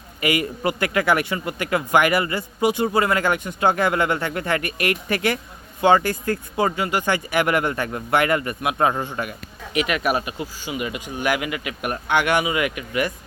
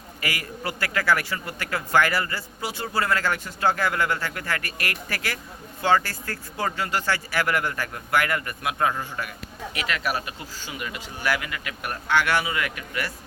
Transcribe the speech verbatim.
এই প্রত্যেকটা কালেকশন প্রত্যেকটা ভাইরাল ড্রেস প্রচুর পরিমাণে কালেকশন স্টকে অ্যাভেলেবেল থাকবে। থার্টি এইট থেকে ফর্টি সিক্স পর্যন্ত সাইজ অ্যাভেলেবেল থাকবে। ভাইরাল ড্রেস মাত্র আঠারোশো টাকায়। এটার কালারটা খুব সুন্দর, এটা হচ্ছে ল্যাভেন্ডার টাইপ কালার, আগানুরের একটা ড্রেস।